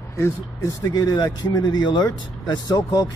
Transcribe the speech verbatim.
is instigated a community alert. That so-called